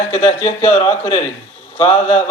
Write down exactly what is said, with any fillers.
Ekkert ekki upp hjá þér á Akureyri. Hvað